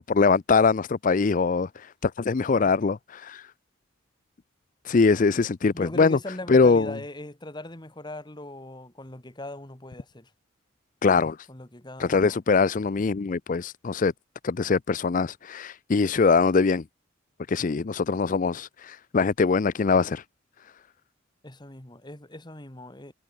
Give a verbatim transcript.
por levantar a nuestro país o tratar de mejorarlo. Sí, ese, ese sentir, pues Yo creo que bueno, esa es la mentalidad, pero es, es tratar de mejorarlo con lo que cada uno puede hacer, claro, con lo que cada tratar de uno... superarse uno mismo y pues, no sé, tratar de ser personas y ciudadanos de bien, porque si nosotros no somos la gente buena, ¿quién la va a ser? Eso mismo, es, eso mismo. eh,